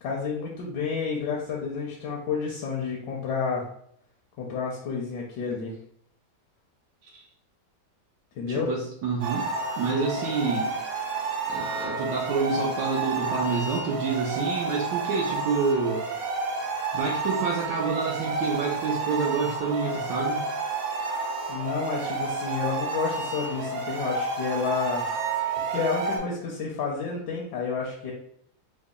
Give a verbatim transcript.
Casei muito bem e graças a Deus a gente tem uma condição de comprar, comprar umas coisinhas aqui e ali. Tipo, Entendeu? as- aham. Mas assim, é, tu tá falando só por causa do, do parmesão, tu diz assim, mas por quê? Tipo, vai que tu faz a carbonara assim, porque vai que tua esposa gosta muito, sabe? Não, mas tipo assim, ela não gosta só disso, então eu acho que ela. Porque é a única coisa que eu sei fazer, não tem? Aí eu acho que